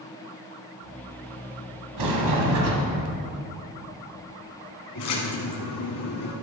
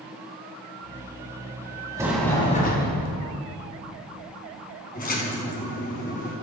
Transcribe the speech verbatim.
(no speech)